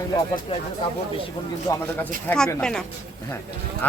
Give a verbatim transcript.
Offer প্রাইসের কাপড় বেশিক্ষণ কিন্তু আমাদের কাছে থাকবে না। হ্যাঁ